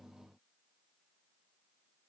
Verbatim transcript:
(no speech)